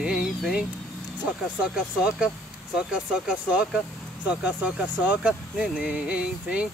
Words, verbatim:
Vem, vem, soca, soca, soca, soca, soca, soca, soca, soca, soca, neném, vem,